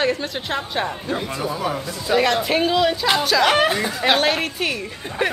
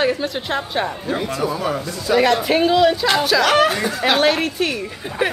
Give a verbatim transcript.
It's Mister Chop Chop. Yep, I know, I'm a, Mister Chop they got Tingle and Chop Chop and Lady T.